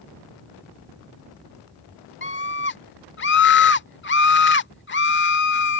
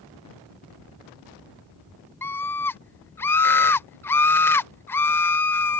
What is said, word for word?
(no speech)